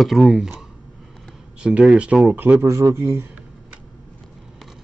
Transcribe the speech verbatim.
Bathroom. Sendarius Stonewall Clippers rookie.